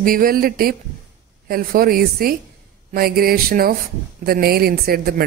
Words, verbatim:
Beveled tip help for easy migration of the nail inside the metal.